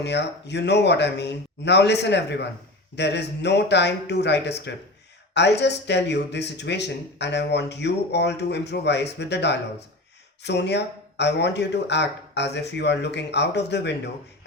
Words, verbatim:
You know what I mean. Now listen everyone, there is no time to write a script. I'll just tell you the situation and I want you all to improvise with the dialogues. Sonia, I want you to act as if you are looking out of the window